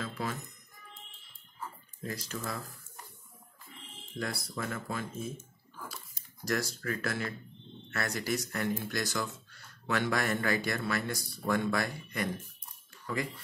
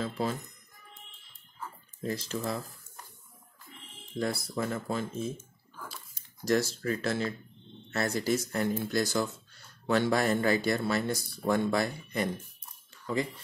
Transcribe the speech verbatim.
upon raised to half plus one upon e. Just return it as it is, and in place of one by n write here minus one by n. Okay,